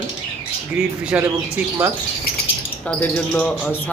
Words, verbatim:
green fisher এবং চিক মাছ তাদের জন্য